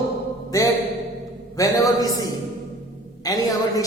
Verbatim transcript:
that whenever we see any our